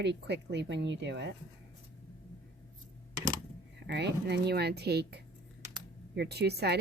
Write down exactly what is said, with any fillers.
pretty quickly when you do it. Alright, and then you want to take your two-sided